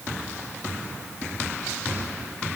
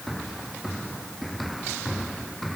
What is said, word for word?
(no speech)